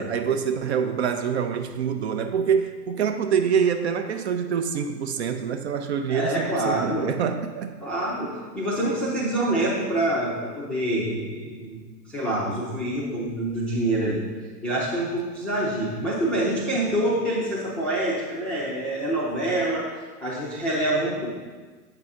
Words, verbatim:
Aí você, tá, o Brasil realmente mudou, né? Porque, porque ela poderia ir até na questão de ter os cinco por cento, né? Se ela achou o dinheiro, é, cinco por cento claro, dela. Claro. E você não precisa ser desonesto para poder, sei lá, usufruir um pouco do, do dinheiro. Eu acho que é um pouco de exagero. Mas tudo bem, a gente perdoa porque é licença poética, né? É novela, a gente releva um pouco.